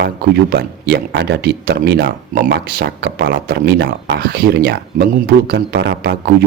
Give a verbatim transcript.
paguyuban yang ada di terminal memaksa kepala terminal akhirnya mengumpulkan para paguyuban